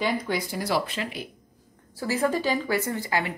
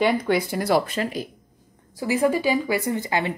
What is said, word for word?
tenth question is option A. So these are the ten questions which I have